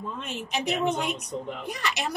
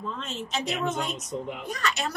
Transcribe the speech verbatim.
Wine, and they wamazon were like, sold out. Yeah, Amazon.